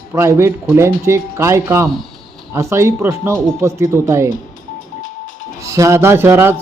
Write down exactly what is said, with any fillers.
Private खोल्यांचे काय काम, असाही प्रश्न उपस्थित होत आहे. शहादा शहरात